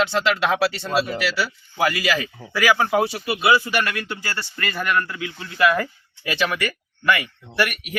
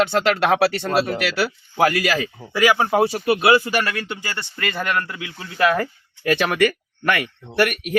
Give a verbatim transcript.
सात आठ दहा पाती समजा तुमच्या इथं वाढलेली आहे. तरी आपण पाहू शकतो गळ सुद्धा नवीन तुमच्या इथं स्प्रे झाल्यानंतर बिलकुल बी काय आहे याच्यामध्ये नाही. तर हे